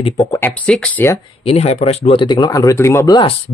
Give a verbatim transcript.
di Poco F enam ya. Ini HyperOS dua titik nol Android lima belas.